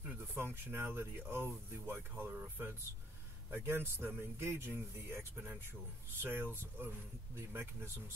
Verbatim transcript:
through the functionality of the white-collar offense against them, engaging the exponential sales, um, the mechanisms